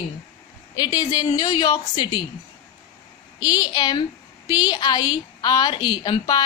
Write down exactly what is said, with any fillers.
It is in New York City. E M P I R E, Empire.